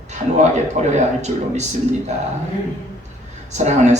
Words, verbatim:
단호하게 버려야 할 줄로 믿습니다. 사랑하는